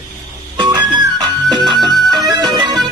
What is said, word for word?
(no speech)